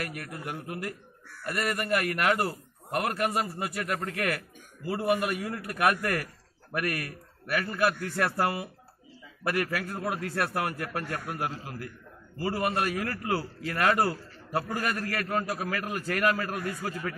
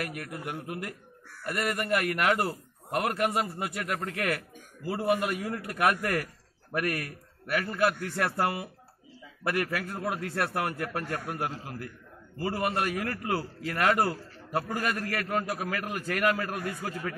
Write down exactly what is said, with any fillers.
చేయడం జరుగుతుంది. అదేవిధంగా ఈనాడు పవర్ కన్సంప్షన్ వచ్చేటప్పటికే మూడు వందల యూనిట్లు కాలితే మరి రేషన్ కార్డు తీసేస్తాము, మరి పెన్షన్ కూడా తీసేస్తామని చెప్పని చెప్పడం జరుగుతుంది. మూడు వందల యూనిట్లు ఈనాడు తప్పుడుగా తిరిగేటువంటి ఒక మీటర్లు చైనా మీటర్లు తీసుకొచ్చి పెట్టి